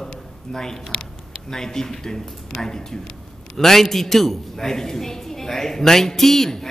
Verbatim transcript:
nineteen, twenty, ninety-two. ninety-two. ninety-two. nineteen.